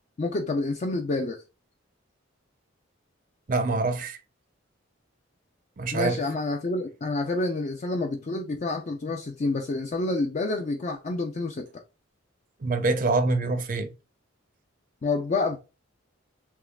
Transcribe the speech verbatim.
ممكن، طب الانسان البالغ. لا ما اعرفش، مش ماشي يا عم، عارف. انا هعتبر انا هعتبر ان الانسان لما بيتولد بيكون عنده ثلاثمية وستين، بس الانسان البالغ بيكون عنده مئتين وستة. امال بقيه العظم بيروح فين؟ ما هو بقى